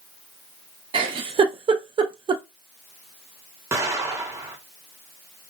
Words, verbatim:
(no speech)